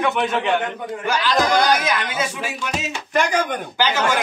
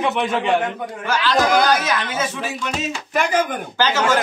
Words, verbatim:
भइसक्यो हामीले सुटिङ पनि प्याकअप गर्यौं प्याकअप गर्यौं